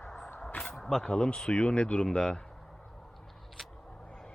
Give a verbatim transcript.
Bakalım suyu ne durumda?